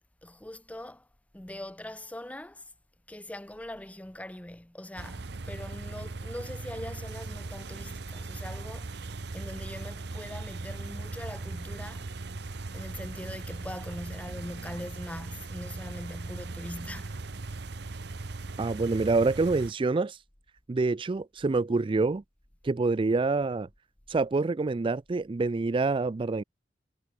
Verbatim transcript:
justo de otras zonas que sean como la región Caribe, o sea, pero no, no sé si haya zonas no tan turísticas, o sea, algo en donde yo me pueda meter mucho a la cultura en el sentido de que pueda conocer a los locales más, no solamente a puro turista. Ah, bueno, mira, ahora que lo mencionas, de hecho, se me ocurrió que podría, o sea, puedo recomendarte venir a Barranquilla